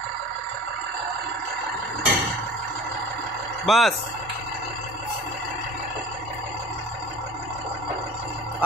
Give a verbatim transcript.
बस।